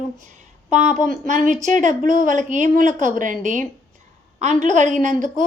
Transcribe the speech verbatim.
పాపం మనం ఇచ్చే డబ్బులు వాళ్ళకి ఏ మూల కబురండి. అంట్లు కడిగినందుకు